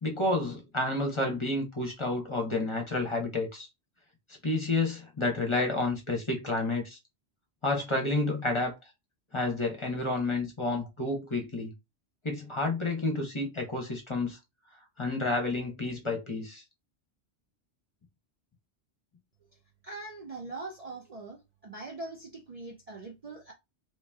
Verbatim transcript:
because animals are being pushed out of their natural habitats. Species that relied on specific climates are struggling to adapt as their environments warm too quickly. It's heartbreaking to see ecosystems unraveling piece by piece. And the loss of uh, biodiversity creates a ripple